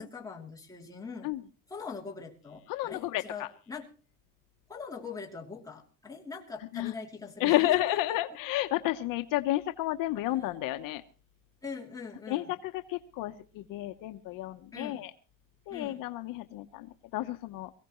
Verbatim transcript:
アズカバンの囚人、うん、炎のゴブレット。炎のゴブレットか。な炎のゴブレットはごか。あれなんか足りない気がする。私ね、一応原作も全部読んだんだよね。うんうんうん、原作が結構好きで全部読んで、うん、で、映画も見始めたんだけど、うん、その